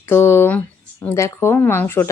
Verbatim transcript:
তো দেখো মাংসটা